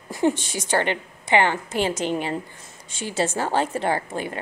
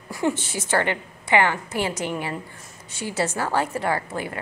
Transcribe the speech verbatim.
She started panting, and she does not like the dark, believe it or not.